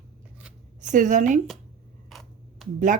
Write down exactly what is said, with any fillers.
seasoning, black